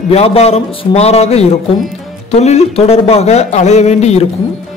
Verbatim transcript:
வியாபாரம் சுமாராக இருக்கும். தொழில் தொடர்பாக அலைய வேண்டி இருக்கும்.